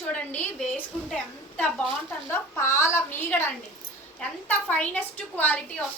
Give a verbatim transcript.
చూడండి వేసుకుంటే ఎంత బాగుంటుందో, పాల మీగడ అండి, ఎంత ఫైనెస్ట్ క్వాలిటీ వస్తుంది.